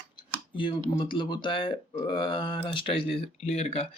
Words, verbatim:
ये मतलब होता है रास्टराइज लेयर का।